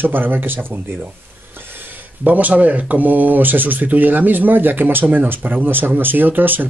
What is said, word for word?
para ver que se ha fundido. Vamos a ver cómo se sustituye la misma, ya que más o menos para unos hornos y otros el